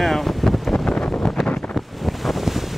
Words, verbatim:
Now,